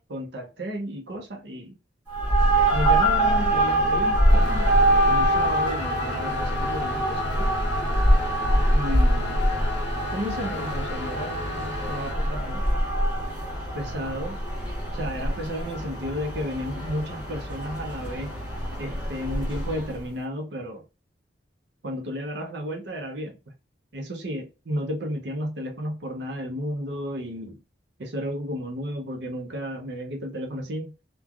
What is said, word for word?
contacté y cosas, y me llamaron de la entrevista, y comencé a responsabilidad, pesado, o sea, era pesado en el sentido de que venían muchas personas a la vez, este, en un tiempo determinado, pero cuando tú le agarras la vuelta era bien, pues. Eso sí, no te permitían los teléfonos por nada del mundo, y eso era algo como nuevo porque nunca me había quitado el teléfono así.